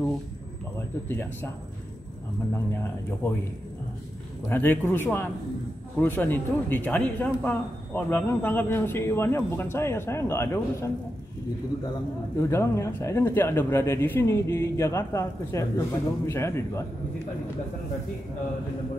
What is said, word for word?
bahwa itu tidak sah menangnya Jokowi. Karena dari kerusuhan, kerusuhan itu dicari siapa? Oh belakang tangkapnya si Iwannya bukan saya, saya nggak ada urusan. Itu dalam itu dalangnya, saya kan ketika ada berada di sini di Jakarta, ke saya misalnya di luar.